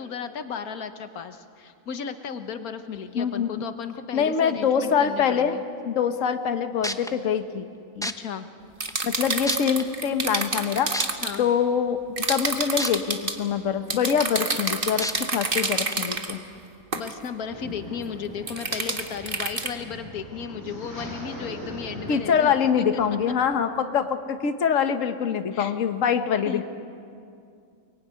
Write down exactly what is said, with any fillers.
उधर आता है बारालाचा पास, मुझे लगता है उधर बर्फ मिलेगी अपन को, तो अपन को पहले नहीं, मैं दो साल पहले दो साल पहले बर्थडे पे गई थी। अच्छा, मतलब ये सेम सेम प्लान था मेरा। हाँ। तो तब मुझे मिल गई थी तो मैं बर्फ़, बढ़िया बर्फ़ मिली थी और अच्छी खासी बर्फ़ मिली थी। बस ना बर्फ़ ही देखनी है मुझे, देखो मैं पहले बता रही हूँ, वाइट वाली बर्फ़ देखनी है मुझे, वो वाली नहीं जो एकदम ही एंड में कीचड़ वाली नहीं दिखाऊंगी। हाँ हाँ पक्का पक्का, कीचड़ वाली बिल्कुल नहीं दिखाऊंगी, वाइट वाली